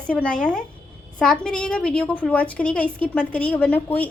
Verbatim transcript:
से बनाया है। साथ में रहिएगा, वीडियो को फुल वॉच करिएगा, स्किप मत करिएगा वरना कोई